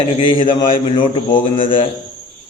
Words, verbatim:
അനുഗ്രഹീതമായി മുന്നോട്ട് പോകുന്നത്